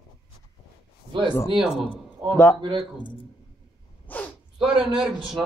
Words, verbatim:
Gle, snijamo, ono kako bi rekao, stvar je energična.